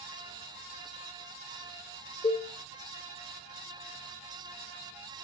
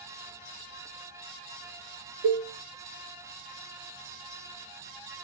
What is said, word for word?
(no speech)